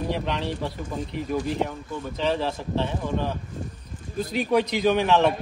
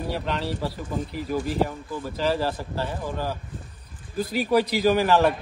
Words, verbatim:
अन्य प्राणी, पशु, पंखी जो भी है उनको बचाया जा सकता है और दूसरी कोई चीज़ों में ना लग